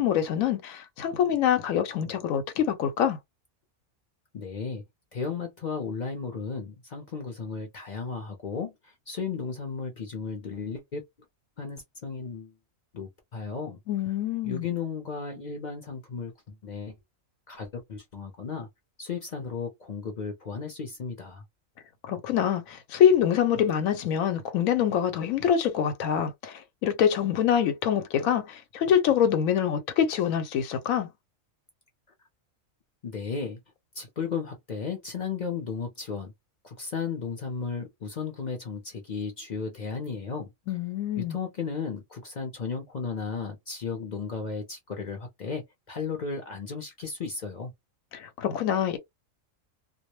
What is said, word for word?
몰에서는 상품이나 가격 정책을 어떻게 바꿀까? 네, 대형마트와 온라인몰은 상품 구성을 다양화하고 수입 농산물 비중을 늘릴 가능성이 높아요. 음, 유기농과 일반 상품을 구분해 가격을 조정하거나 수입산으로 공급을 보완할 수 있습니다. 그렇구나. 수입 농산물이 많아지면 국내 농가가 더 힘들어질 것 같아. 이럴 때 정부나 유통업계가 현실적으로 농민을 어떻게 지원할 수 있을까? 네, 직불금 확대, 친환경 농업 지원, 국산 농산물 우선 구매 정책이 주요 대안이에요. 음, 유통업계는 국산 전용 코너나 지역 농가와의 직거래를 확대해 판로를 안정시킬 수 있어요. 그렇구나.